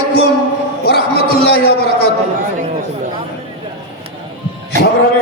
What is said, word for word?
ওয়া রাহমাতুল্লাহি ওয়া বারাকাতুহু।